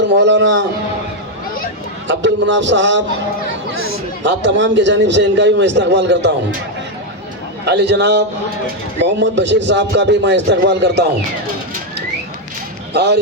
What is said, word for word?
मौलाना अब्दुल मुनाफ साहब, आप तमाम की जानिब से इनका भी मैं इस्तकबाल करता हूँ। अली जनाब मोहम्मद बशीर साहब का भी मैं इस्तकबाल करता हूँ। और